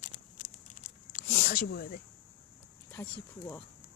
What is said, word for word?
다시 보여야 돼. 다시 부어.